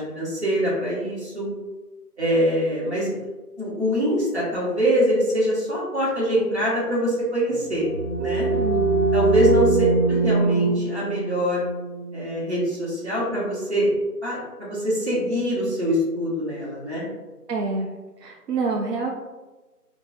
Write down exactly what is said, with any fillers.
Financeira pra isso, eh, mas o o Insta talvez ele seja só a porta de entrada pra você conhecer, né. Talvez não seja realmente a melhor, eh, rede social pra você pa pra você seguir o seu estudo nela, né. É. Não, real